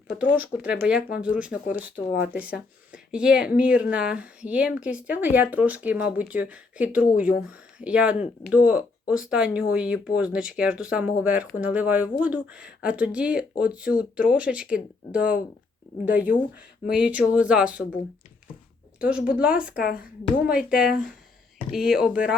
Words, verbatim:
потрошку треба, як вам зручно користуватися. Є мірна ємкість, але я трошки, мабуть, хитрую. Я до останнього її позначки, аж до самого верху наливаю воду, а тоді оцю трошечки додаю миючого засобу. Тож, будь ласка, думайте і обирайте.